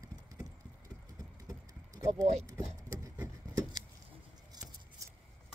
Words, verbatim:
Good boy.